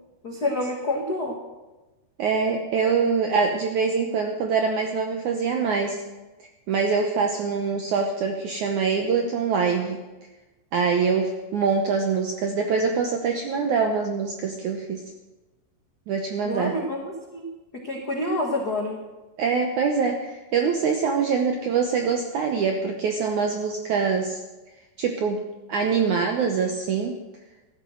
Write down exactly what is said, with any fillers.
Você não me contou. É, eu a- de vez em quando, quando era mais nova, eu fazia mais. Mas eu faço num software que chama Ableton Live. Aí eu monto as músicas. Depois eu posso até te mandar umas músicas que eu fiz. Vou te Não, me mandar. manda sim. Fiquei curiosa agora. É, pois é. Eu não sei se é um gênero que você gostaria, porque são umas músicas, tipo, animadas assim.